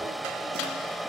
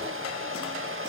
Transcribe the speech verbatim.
(no speech)